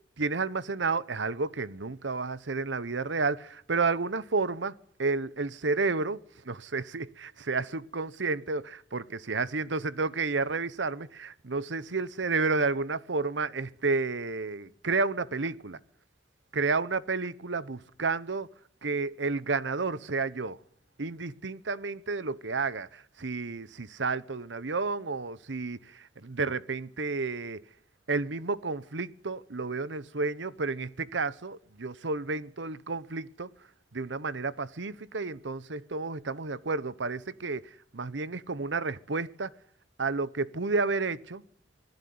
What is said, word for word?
tienes almacenado, es algo que nunca vas a hacer en la vida real, pero de alguna forma el, el cerebro, no sé si sea subconsciente, porque si es así entonces tengo que ir a revisarme, no sé si el cerebro de alguna forma este, crea una película, crea una película buscando que el ganador sea yo, indistintamente de lo que haga, si, si salto de un avión o si de repente el mismo conflicto lo veo en el sueño, pero en este caso yo solvento el conflicto de una manera pacífica y entonces todos estamos de acuerdo. Parece que más bien es como una respuesta a lo que pude haber hecho